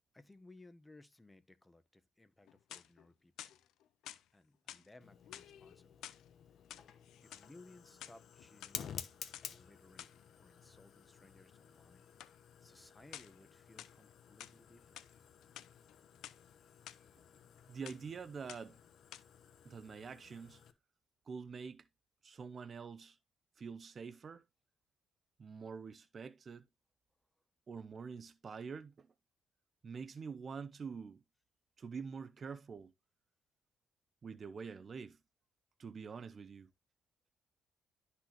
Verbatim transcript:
I think we underestimate the collective impact of ordinary people and, and them acting responsibly. If millions stop cheating, littering, or insulting strangers online, society would feel completely different. The idea that that my actions could make someone else feel safer, more respected, or more inspired makes me want to to be more careful with the way I live, to be honest with you.